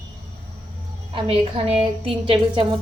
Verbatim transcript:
আমি এখানে তিন টেবিল চামচ